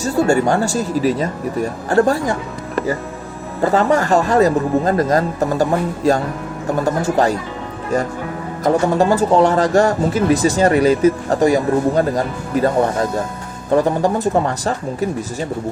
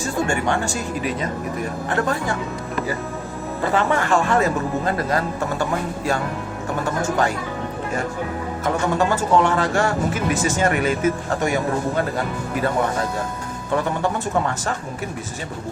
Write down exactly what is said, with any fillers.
Itu dari mana sih idenya gitu ya? Ada banyak ya. Pertama, hal-hal yang berhubungan dengan teman-teman yang teman-teman sukai ya. Kalau teman-teman suka olahraga, mungkin bisnisnya related atau yang berhubungan dengan bidang olahraga. Kalau teman-teman suka masak, mungkin bisnisnya berhubungan